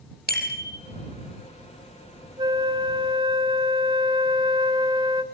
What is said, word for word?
(no speech)